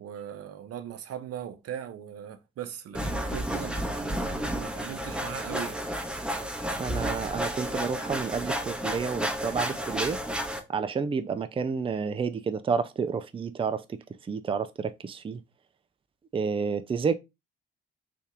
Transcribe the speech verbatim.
و- ونقعد مع اصحابنا وبتاع وبس، لكن انا انا كنت بروحها من قبل الكليه ورحتها بعد الكليه، علشان بيبقى مكان هادي كده، تعرف تقرا فيه، تعرف تكتب فيه، تعرف تركز فيه، آه، تذاكر.